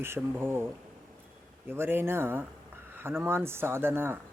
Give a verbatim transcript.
శంభో. ఎవరైనా హనుమాన్ సాధన